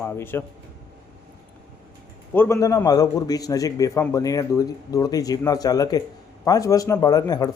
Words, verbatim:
આવી છે। પોરબંદરના માધવપુર બીચ નજીક બેફામ બનીને દોડતી જીપના ચાલકે પાંચ વર્ષના બાળકને હડફેટે